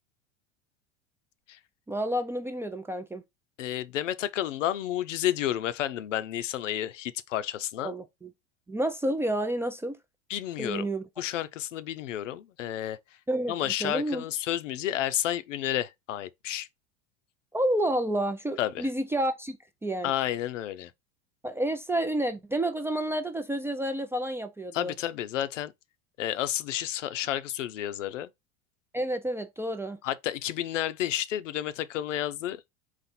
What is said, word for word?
Vallahi bunu bilmiyordum kankim. Eee, Demet Akalın'dan "Mucize" diyorum efendim ben nisan ayı hit parçasına. Allah'ım. Nasıl yani nasıl? Bilmiyorum. Söyleniyor. Bu şarkısını bilmiyorum, eee, Söyle ama bakalım şarkının mı? söz müziği Ersay Üner'e aitmiş. Allah Allah! Şu Tabii. "Biz iki aşık" diyen. Aynen öyle. Ha, Ersay Üner. Demek o zamanlarda da söz yazarlığı falan Tabii, yapıyordu. tabii. Zaten, eee, asıl işi sa şarkı sözü yazarı. Evet, evet, doğru. Hatta iki binlerde işte bu Demet Akalın'a yazdığı